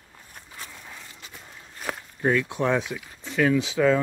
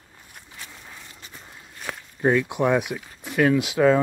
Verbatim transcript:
Great classic fin style.